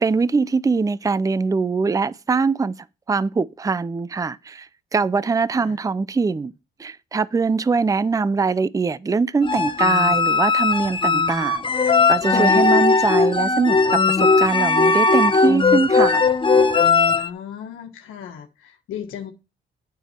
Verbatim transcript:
เป็นวิธีที่ดีในการเรียนรู้และสร้างความสัมความผูกพันค่ะกับวัฒนธรรมค่ะท้องถิ่นถ้าเพื่อนช่วยแนะนำรายละเอียดเรื่องเครื่องแต่งกายหรือว่าธรรมเนียมต่างๆก็จะช่วยให้มั่นใจและสนุกกับประสบการณ์เหล่านี้ได้เต็มที่ขึ้นค่ะอ๋อค่ะดีจัง